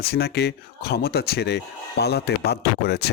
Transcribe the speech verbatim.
হাসিনাকে ক্ষমতা ছেড়ে পালাতে বাধ্য করেছে।